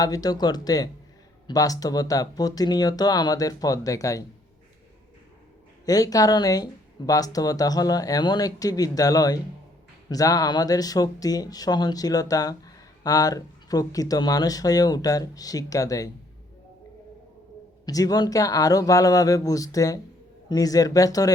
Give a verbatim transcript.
প্রভাবিত করতে বাস্তবতা প্রতিনিয়ত আমাদের পথ দেখায়। এই কারণেই বাস্তবতা হলো এমন একটি বিদ্যালয় যা আমাদের শক্তি, সহনশীলতা আর প্রকৃত মানুষ হয়ে ওঠার শিক্ষা দেয়। জীবনকে আরও ভালোভাবে বুঝতে নিজের ভেতরে